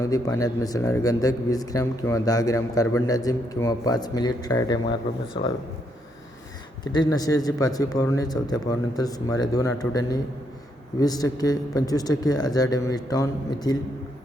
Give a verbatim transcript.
मध्ये पाण्यात मिसळणारे गंधक वीस ग्रॅम किंवा दहा ग्रॅम कार्बन डायझिम किंवा पाच मिली ट्रायडेमार्क मिसळावे. कीटकनाशकाची पाचवी फवारणी चौथ्या फवारणीनंतर सुमारे दोन आठवड्यांनी वीस टक्के पंचवीस टक्के अझाडिमिटॉन मिथिल